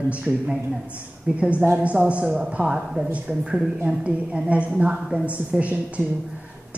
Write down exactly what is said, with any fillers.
and street maintenance, because that is also a pot that has been pretty empty and has not been sufficient to